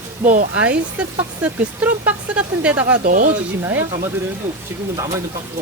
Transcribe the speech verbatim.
뭐 아이스 박스 그 스트롬 박스 같은 데다가 넣어주시나요? 담아드려도 지금은 남아있는 박스가